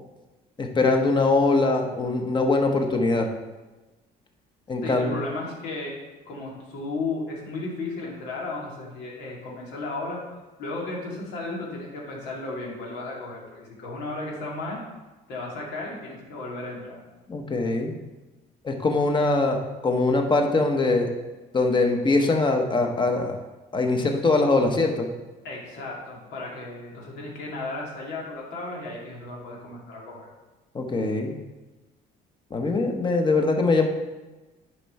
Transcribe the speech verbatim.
esperando una ola, un- una buena oportunidad. En Sí, el cambio, problema es que como tú es muy difícil entrar a donde se rie- eh, comienza la hora, luego que tú estás adentro tienes que pensarlo bien cuál vas a coger, porque si coges una hora que está mal, te va a sacar y tienes que volver a entrar. ok, es como una, como una parte donde, donde empiezan a, a, a- a iniciar todas las olas, ¿cierto? Exacto, para que entonces tienes que nadar hasta allá con la tabla y ahí mismo vas a poder comenzar a coger. Ok, a mí me, me- de verdad que me llama.